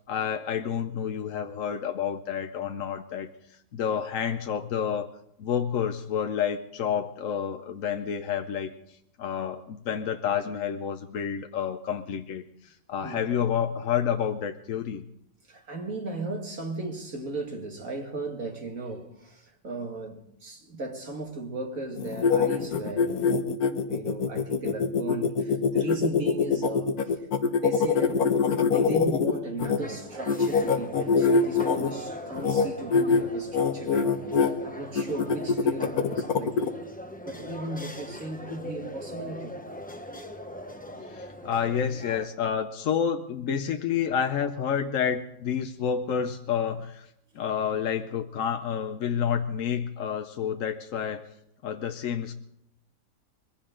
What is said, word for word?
I I don't know you have heard about that or not, that the hands of the workers were like chopped uh, when they have like uh, when the Taj Mahal was built uh, completed. Uh, have you abo- heard about that theory? I mean, I heard something similar to this. I heard that, you know, uh, s- that some of the workers, their eyes were, you know, I think they were burned. The reason being is uh, they say that they didn't want another structure to be built. These workers can't see to build another structure. Like, I'm not sure which theory that is correct, but even what you're saying could be a possibility. Uh, yes, yes. Uh, so basically, I have heard that these workers uh, uh, like uh, can't, uh, will not make uh, so that's why uh, the same